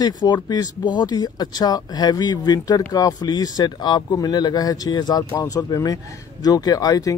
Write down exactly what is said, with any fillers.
एक four piece बहुत ही अच्छा हैवी विंटर का फ्लीस सेट आपको मिलने लगा है छः हज़ार पाँच सौ रुपये में, जो कि आई थिंक